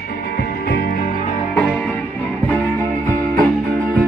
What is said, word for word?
(no speech)